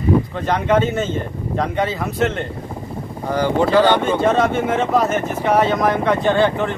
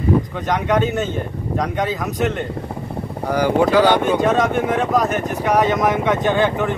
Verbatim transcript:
उसको जानकारी नहीं है, जानकारी हमसे ले। वोटर अभी जर अभी मेरे पास है, जिसका आई एम आई एम का जर है